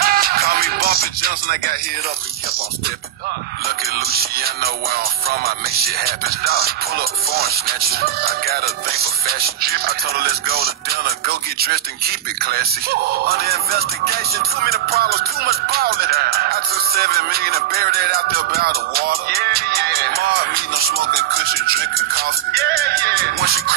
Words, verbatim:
Call me Bumpy Johnson, I got hit up and kept on stepping. Look at Luciano, where I'm from, I make shit happen. Pull up foreign snatchers, I got a thing for fashion. I told her let's go to dinner, go get dressed and keep it classy. Under investigation, too many problems, too much ballin'. I took seven million and buried that out there by the water. Yeah, yeah. Mob me, no smoking, cushion, drinking coffee. Yeah, yeah. Once you